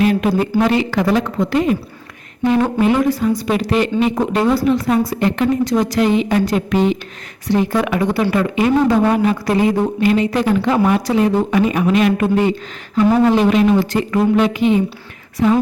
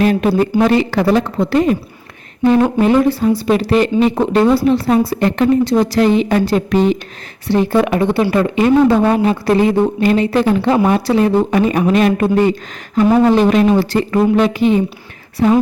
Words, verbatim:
అంటుంది. మరి కదలకపోతే నేను మెలోడీ సాంగ్స్ పెడితే మీకు డివోషనల్ సాంగ్స్ ఎక్కడి నుంచి వచ్చాయి అని చెప్పి శ్రీకర్ అడుగుతుంటాడు. ఏమో బావా నాకు తెలియదు, నేనైతే కనుక మార్చలేదు అని అవని అంటుంది. అమ్మ వాళ్ళు ఎవరైనా వచ్చి రూమ్లోకి సాంగ్